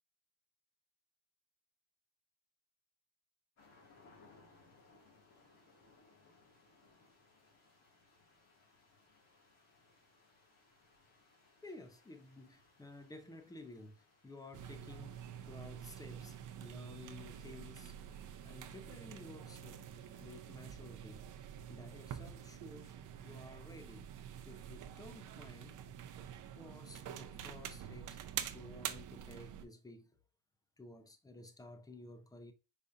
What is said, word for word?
Yes, it uh, definitely will. You are taking broad steps, learning things, and preparing yourself with maturity. That itself shows you are ready. If you don't mind, what's the first step you want to take this week towards restarting your career?